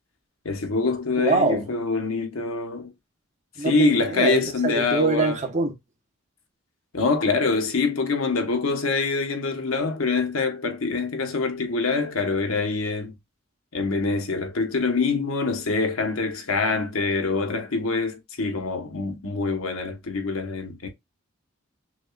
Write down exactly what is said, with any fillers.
Y hace poco estuve ahí y Wow, fue bonito. no Sí, tenía las idea, yo calles son pensaba de que todo era en agua. Japón. No, claro, sí, Pokémon de a poco se ha ido yendo a otros lados, pero en esta parti- en este caso particular, claro, era ahí en, en Venecia. Respecto a lo mismo, no sé, Hunter x Hunter o otras tipos de... Sí, como mu- muy buenas las películas en, en